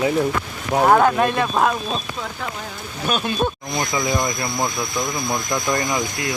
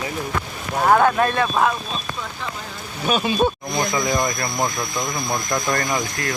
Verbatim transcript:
લઈ લેવું સમોસા લેવા છે મરચા તો મરચા તો એના